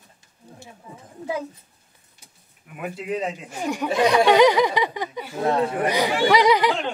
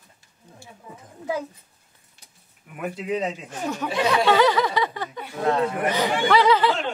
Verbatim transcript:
Monte Gay, I think.